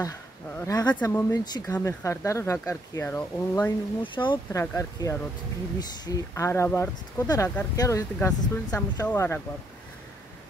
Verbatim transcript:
რაღაცა მომენტში გამეხარდა, რომ რა კარგია, რომ ონლაინ ვმუშაობთ, რა კარგია, რომ თბილისში არა ვართ თქო და რა კარგია, რომ ესეთი გასასვლელი სამუშაო არ აგვაქვს.